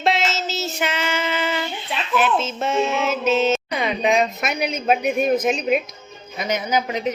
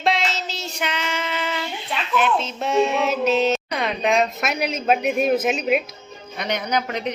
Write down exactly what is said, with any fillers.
By Nisha, happy birthday. Finally birthday થયો celebrate અને આના આપણે